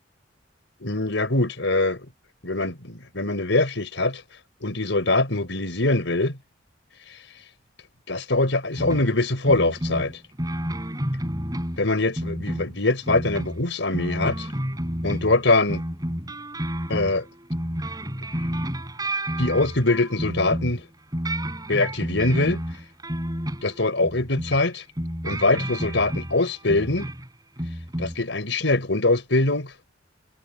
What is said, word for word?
Hm, ja gut, äh, wenn man wenn man 'ne Wehrpflicht hat und die Soldaten mobilisieren will, das dauert ja ist auch 'ne gewisse Vorlaufzeit. Wenn man jetzt wie wie jetzt weiter 'ne Berufsarmee hat und dort dann, äh die ausgebildeten Soldaten reaktivieren will, das dauert auch eben 'ne Zeit und weitere Soldaten ausbilden, das geht eigentlich schnell. Grundausbildung